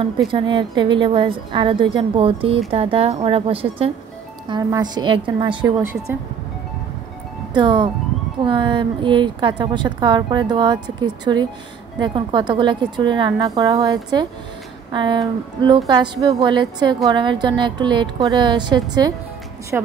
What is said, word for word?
পিছনের টেবিলে আরও দুইজন বৌদি দাদা ওরা বসেছে, আর মাসি একজন মাসিও বসেছে। তো এই কাঁচা প্রসাদ খাওয়ার পরে দেওয়া হচ্ছে খিচুড়ি। দেখুন কতগুলো খিচুড়ি রান্না করা হয়েছে। আর লোক আসবে বলেছে, গরমের জন্য একটু লেট করে এসেছে।